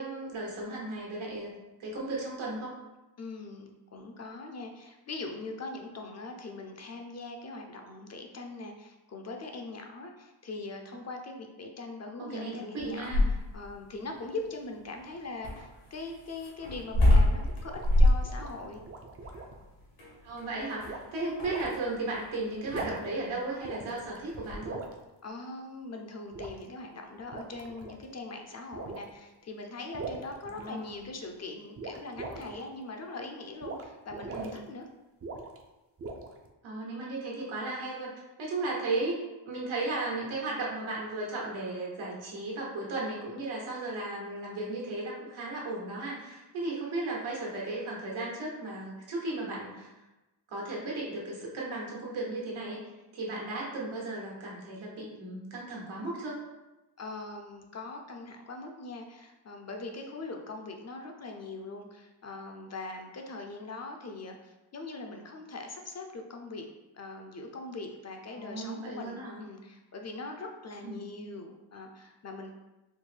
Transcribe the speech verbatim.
đời sống hàng ngày với lại, ờ, cái công việc trong tuần không? Ừm, cũng có nha. Ví dụ như có những tuần á, thì mình tham gia cái hoạt động vẽ tranh nè, cùng với các em nhỏ á, thì, ờ, thông qua cái việc vẽ tranh và Ồ, hướng cái này dẫn các thú em vị nhỏ, nha. ờ, thì nó cũng giúp cho mình cảm thấy là cái cái cái điều mà mình làm nó cũng có ích cho xã hội. Ồ, vậy hả? Thế không biết là thường thì bạn tìm những cái hoạt động đấy ở đâu ấy, hay là do sở thích của bạn thôi? Ờ, mình thường tìm những cái hoạt động đó ở trên những cái trang mạng xã hội nè, thì mình thấy ở trên đó có rất là Ồ. nhiều cái sự kiện, kiểu là, ngắn ngày á, nhưng mà rất là ý nghĩa luôn, và mình rất là thích nữa. Ờ, nếu mà như thế thì quá là hay luôn. Nói chung là thấy mình thấy là những cái hoạt động mà bạn vừa chọn để giải trí vào cuối tuần này, cũng như là sau giờ làm làm việc như thế là cũng khá là ổn đó ha. Thế thì không biết là quay trở về cái khoảng thời gian trước mà trước khi mà bạn có thể quyết định được cái sự cân bằng trong công việc như thế này ấy, thì bạn đã từng bao giờ là cảm thấy là bị, ừm, căng thẳng quá mức chưa? Ờm, có căng thẳng quá mức nha, ờ, bởi vì cái khối lượng công việc nó rất là nhiều luôn. Ờ, và cái thời gian đó thì, ờ, giống như là mình không thể sắp xếp được công việc, ờ, giữa công việc và cái đời Ồ, sống của vậy luôn mình, á hả? ừm, bởi vì nó rất là nhiều, ờ, mà mình